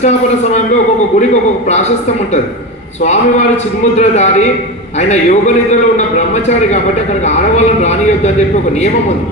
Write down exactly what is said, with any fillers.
స్థాపన సమయంలో ఒక్కొక్క గుడికి ఒక్కొక్క ప్రాశస్త్యం ఉంటుంది. స్వామివారి చిన్ముద్రధారి ఆయన యోగ నిద్రలో ఉన్న బ్రహ్మచారి కాబట్టి అక్కడికి ఆడవాళ్ళని రానియొద్దు అని చెప్పి ఒక నియమం ఉంది.